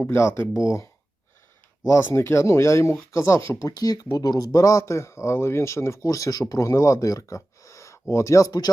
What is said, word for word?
купляти, бо власник, я, ну, я йому казав, що потік, буду розбирати, але він ще не в курсі, що прогнила дирка. От, я спочатку